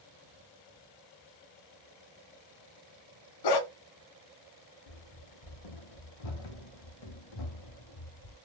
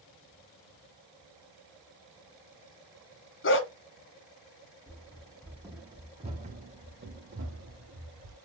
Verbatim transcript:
(no speech)